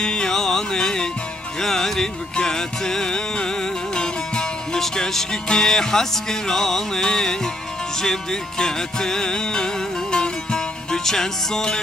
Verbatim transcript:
يعني غريب كاتم مش كشكي حسكراني جبدر كاتم بچند سال